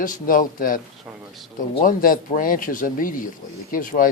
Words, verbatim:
Just note that the one that branches immediately, that gives rise